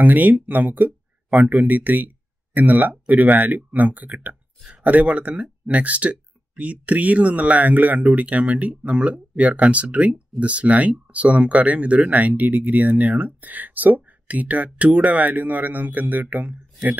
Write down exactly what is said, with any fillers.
അങ്ങനെയും നമുക്ക് one twenty three എന്നുള്ള ഒരു വാല്യൂ നമുക്ക് കിട്ടാം. അതേപോലെ തന്നെ നെക്സ്റ്റ് പി ത്രീയിൽ നിന്നുള്ള ആംഗിൾ കണ്ടുപിടിക്കാൻ വേണ്ടി നമ്മൾ V R considering this line. So നമുക്കറിയാം ഇതൊരു നയൻറ്റി ഡിഗ്രി തന്നെയാണ്. സോ തീറ്റ ടുയുടെ വാല്യൂ എന്ന് പറയുന്നത് നമുക്ക് എന്ത് കിട്ടും?